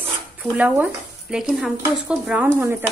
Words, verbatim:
फूला हुआ, लेकिन हमको इसको ब्राउन होने तक